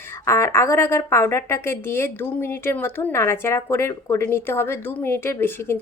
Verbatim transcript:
আর agar agar পাউডারটাকে দিয়ে দু মিনিটের মতো নাড়াচাড়া করে করে নিতে হবে। দু মিনিটের বেশি কিন্তু